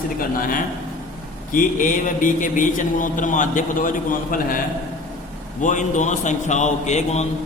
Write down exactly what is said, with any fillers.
सिद्ध करना है कि ए व बी के बीच गुणोत्तर माध्य पदों का जो गुणनफल है वो इन दोनों संख्याओं के गुणन